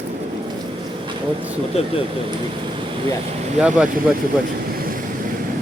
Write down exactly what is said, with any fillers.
От сюди. Я бачу, бачу, бачу.